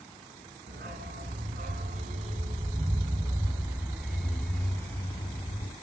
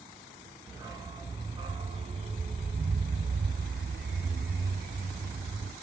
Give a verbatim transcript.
(no speech)